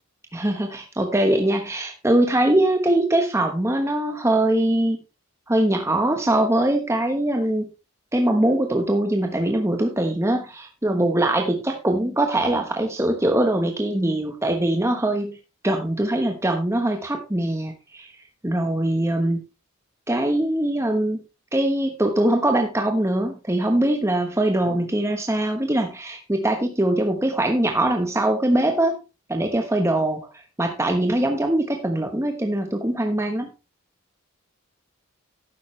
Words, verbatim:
Ô kê vậy nha. Tôi thấy á cái cái phòng á nó hơi hơi nhỏ so với cái, ưm, cái mong muốn của tụi tui, nhưng mà tại vì nó vừa túi tiền á, nhưng mà bù lại thì chắc cũng có thể là phải sửa chữa đồ này kia nhiều, tại vì nó hơi trần, tui thấy là trần nó hơi thấp nè. Rồi, ừm, cái, ưm, cái tụi tui hông có ban công nữa, thì hông biết là phơi đồ này kia ra sao, biết chỉ là người ta chỉ chừa cho một cái khoảng nhỏ đằng sau cái bếp á, là để cho phơi đồ, mà tại vì nó giống giống như cái tầng lửng á, cho nên là tui cũng hoang mang lắm.